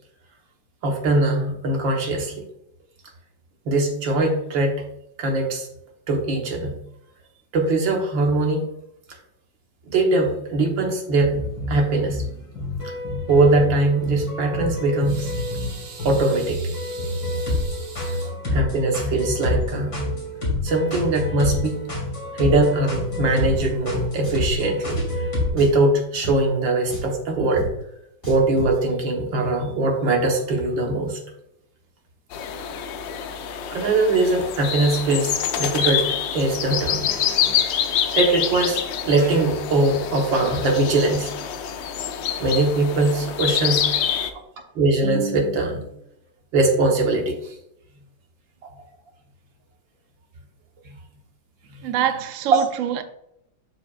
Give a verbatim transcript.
often uh, unconsciously. This joy thread connects to each other. To preserve harmony, they de- deepens their happiness. Over the time, these patterns becomes automatic. Happiness feels like uh, something that must be hidden or managed more efficiently without showing the rest of the world what you are thinking or uh, what matters to you the most. Another reason happiness feels difficult is that uh, it requires letting go of uh, the vigilance. Many people question vigilance with uh, responsibility. That's so true.